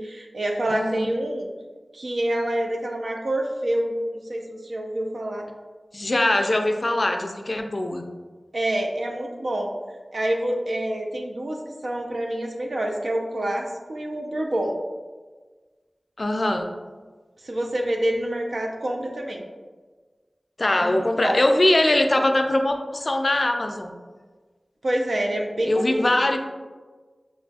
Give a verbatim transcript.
É, falar que tem um que ela é daquela marca Orfeu, não sei se você já ouviu falar. Já, já ouvi falar, dizem que é boa. É, é muito bom. Aí eu vou- é, tem duas que são para mim as melhores, que é o clássico e o bourbon. Aham. Se você vê dele no mercado, compre também. É Tá, eu vou muito comprar. Eu bom. vi ele, ele tava na promoção na Amazon. Pois é, ele é bem Eu vi gostoso. vários.